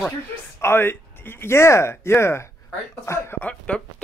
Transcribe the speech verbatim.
Right. Uh, yeah, yeah. Alright, let's play. Uh, uh,